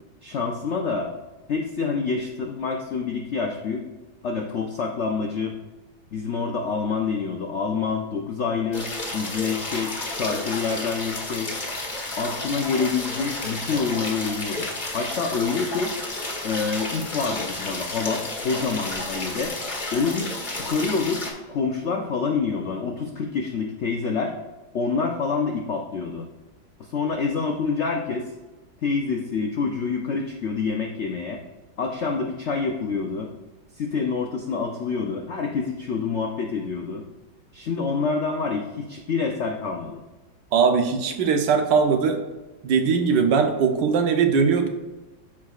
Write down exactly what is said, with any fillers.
Şansıma da hepsi hani yaşıtım, maksimum bir iki yaş büyük. Aga top saklanmacı, bizim orada Alman deniyordu. Alman, dokuz aylık, izleyecek, çıkarttığı yerden yüksek. Aklına gelebilecek bütün oyunları oynuyor. Hatta öyle ki e, ilk vardı bana hava, o zaman de. Onu bir çıkarıyorduk, komşular falan iniyordu. Yani otuz kırk yaşındaki teyzeler, onlar falan da ip atlıyordu. Sonra ezan okununca herkes, teyzesi, çocuğu yukarı çıkıyordu yemek yemeye. Akşam da bir çay yapılıyordu. Sitenin ortasına atılıyordu. Herkes içiyordu, muhabbet ediyordu. Şimdi onlardan var ya hiçbir eser kalmadı. Abi hiçbir eser kalmadı. Dediğin gibi ben okuldan eve dönüyordum.